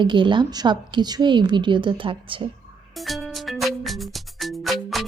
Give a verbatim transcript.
গেলাম সব কিছু এই ভিডিওতে থাকছে।